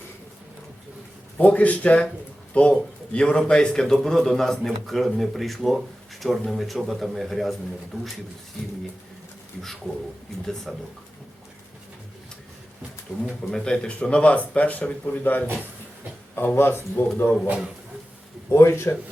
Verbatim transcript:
Поки ще то європейське добро до нас не, не прийшло з чорними чоботами грязними в душі, в сім'ї, і в школу, і в дитсадок. Тому пам'ятайте, що на вас перша відповідальність, а у вас Бог дав вам Отче,